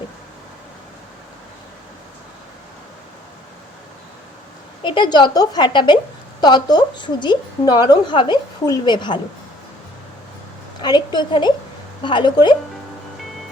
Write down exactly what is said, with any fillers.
এটা যত ফাটাবেন তত সুজি নরম হবে, ফুলবে ভালো। আর একটু এখানে ভালো করে